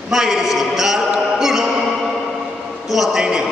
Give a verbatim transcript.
Magari frontal, uno, tu a tenere.